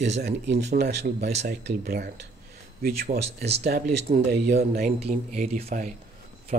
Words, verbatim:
is an international bicycle brand which was established in the year nineteen eighty-five